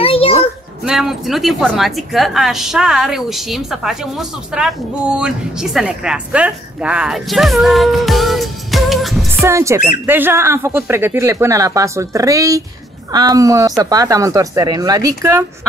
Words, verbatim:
Noi am obținut informații că așa reușim să facem un substrat bun și să ne crească gagiorul. Să începem. Deja am făcut pregătirile până la pasul trei. Am săpat, am întors terenul, adică